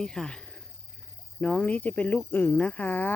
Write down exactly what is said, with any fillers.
นี่ค่ะน้องนี้จะเป็นลูกอึ่งนะคะ